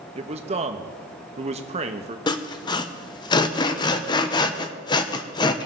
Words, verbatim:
It was Donald, who was praying for